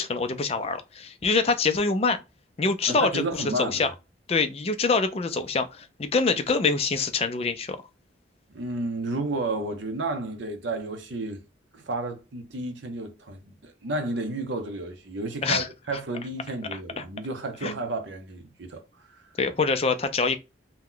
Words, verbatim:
扯了，我就不想玩了。也就是它节奏又慢，你又知道这个故事的走向，对，你就知道这故事走向，你根本就根本没有心思沉入进去了。嗯，如果我觉得，那你得在游戏发的第一天就腾，那你得预购这个游戏，游戏开开服的第一天你就你就害就害怕别人给你剧透。对，或者说他只要一